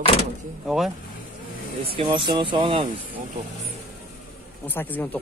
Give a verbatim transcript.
Okay. Eski mashina olsa olamiz. o'n to'qqiz. o'n sakkizga o'n to'qqiz.